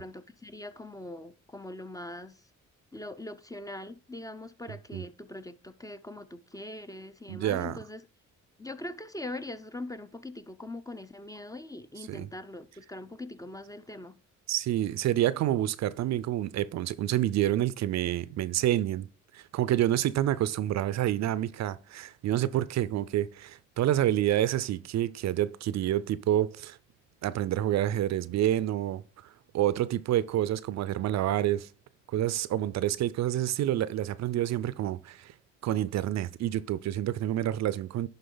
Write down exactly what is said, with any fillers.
pronto que sería como, como lo más, lo, lo opcional, digamos, para Ujú. que tu proyecto quede como tú quieres y demás. Ya, Entonces, yo creo que sí deberías romper un poquitico como con ese miedo y sí. intentarlo, buscar un poquitico más del tema. Sí, sería como buscar también como un, epa, un, se- un semillero en el que me, me enseñen. Como que yo no estoy tan acostumbrado a esa dinámica. Yo no sé por qué, como que todas las habilidades así que, que haya adquirido, tipo aprender a jugar ajedrez bien o, o otro tipo de cosas como hacer malabares, cosas o montar skate, cosas de ese estilo, la- las he aprendido siempre como con internet y YouTube. Yo siento que tengo menos relación con